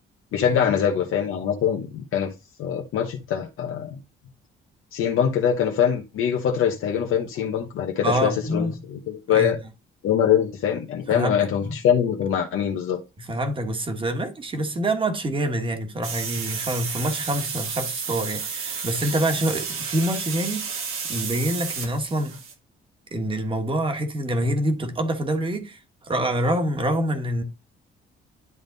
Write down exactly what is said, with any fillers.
بيشجع على مزاجه، فاهم يعني. مثلا كانوا في في ماتش بتاع سي ام بانك ده، كانوا فاهم بيجوا فتره يستهجنوا فاهم سي ام بانك، بعد كده شويه اه سيس رولينز، ايوه شويه رومان رينز، فاهم يعني. فاهم انت فهمتك مش فاهم هم مع مين بالظبط. فهمتك بس بس ماشي، بس ده ماتش جامد يعني بصراحة، يعني خم- في الماتش خمسة خمسة ستار يعني. بس انت بقى شو في ماتش تاني يبين لك ان اصلا ان الموضوع حتة الجماهير دي بتتقدر في الدبليو اي، رغم رغم ان